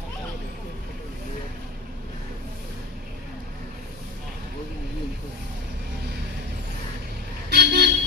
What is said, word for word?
(no speech)